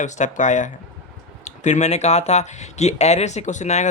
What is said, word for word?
उस टाइप का आया है। फिर मैंने कहा था कि एरे से क्वेश्चन आएगा